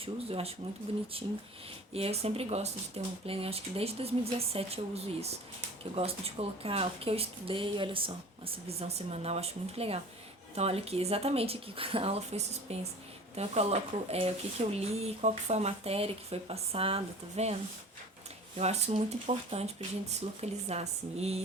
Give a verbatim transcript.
uso, eu acho muito bonitinho. E aí eu sempre gosto de ter um planner, acho que desde dois mil e dezessete eu uso isso. Que eu gosto de colocar o que eu estudei, olha só, essa visão semanal, eu acho muito legal. Então olha aqui, exatamente aqui quando a aula foi suspensa. Então eu coloco é, o que, que eu li, qual que foi a matéria que foi passada, tá vendo? Eu acho muito importante pra gente se localizar, assim. E